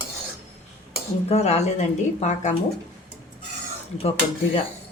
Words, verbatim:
ఇంకా రాలేదండి పాకము, ఇంకా కొద్దిగా